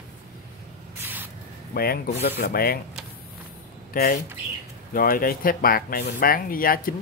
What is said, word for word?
Bén cũng rất là bén. Ok. Rồi cái thép bạc này mình bán với giá chín